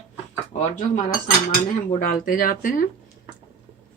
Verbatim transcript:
और जो हमारा सामान है हम वो डालते जाते हैं।